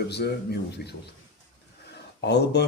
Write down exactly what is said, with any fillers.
მიუვიდოთ. ალბათ